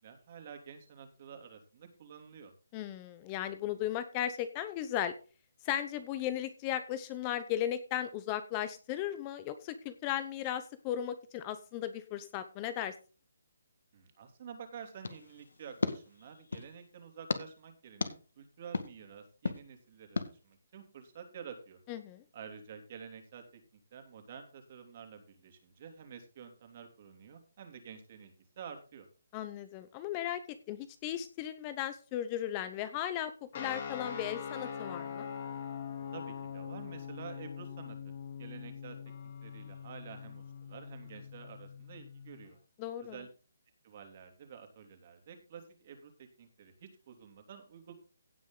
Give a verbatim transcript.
hâlâ genç sanatçılar arasında kullanılıyor. Hımm, yani, bunu duymak gerçekten güzel. Sence bu yenilikçi yaklaşımlar gelenekten uzaklaştırır mı yoksa kültürel mirası korumak için aslında bir fırsat mı? Ne dersin? Hımm, aslına bakarsan yenilikçi yaklaşımlar gelenekten uzaklaşmak yerine kültürel miras yeni nesillere taşımak için fırsat yaratıyor. Hı hı. Ayrıca geleneksel teknikler modern tasarımlarla birleşince hem eski yöntemler korunuyor hem de gençlerin ilgisi artıyor. Anladım ama merak ettim, hiç değiştirilmeden sürdürülen ve hâlâ popüler kalan bir el sanatı var mı? Tabii ki de var. Mesela Ebru sanatı geleneksel teknikleriyle hala hem ustalar hem gençler arasında ilgi görüyor. Doğru. Özel festivallerde ve atölyelerde klasik Ebru teknikleri hiç bozulmadan uygul